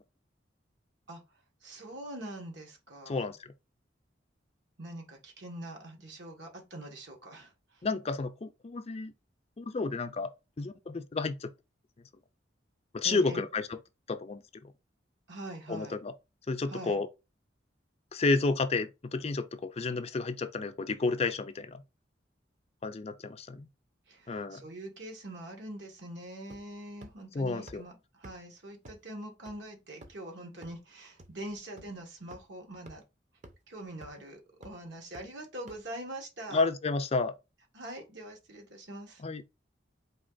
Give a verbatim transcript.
あ、そうなんですか。そうなんすよ。何か危険な事象があったのでしょうか？なんかその、こ工事工場でなんか、不純な物質が入っちゃったんですね、その、ま、ええ中国のええ。会社だったと思うんですけど、はいはい。大元が。それでちょっとはい。こう、製造過程の時にちょっとこう不純な物質が入っちゃったので、こうリコール対象みたいな感じになっちゃいましたね。うん。そういうケースもあるんですね。ほんとに、そうなんすよ。今はい、そういった点も考えて、今日はほんとに電車でのスマホマナー、興味のあるお話ありがとうございましありがとた。うございました。はい、では失礼いたします。はい。